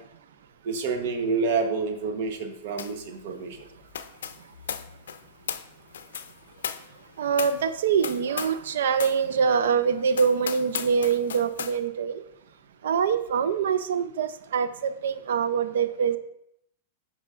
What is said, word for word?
discerning reliable information from misinformation. Uh, that's a huge challenge uh, with the Roman engineering documentary. I found myself just accepting uh, what they present.